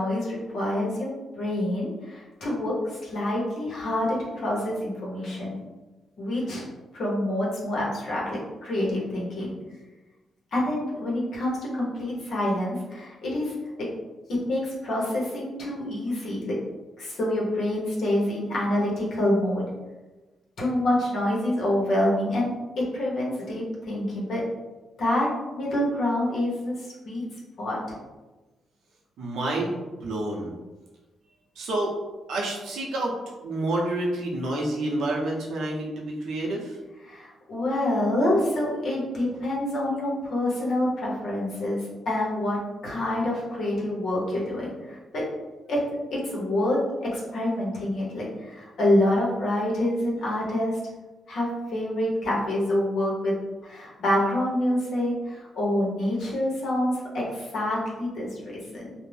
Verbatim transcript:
noise requires your brain to work slightly harder to process information, which promotes more abstract, like creative thinking. And then when it comes to complete silence, it is like it makes processing too easy. Like so your brain stays in analytical mode. Too much noise is overwhelming and it prevents deep thinking. But that middle ground is the sweet spot. Mind blown. So I should seek out moderately noisy environments when I need to be creative? Well, so it depends on your personal preferences and what kind of creative work you're doing. But it it's worth experimenting it. Like a lot of writers and artists have favorite cafes or work with background music or nature sounds for exactly this reason.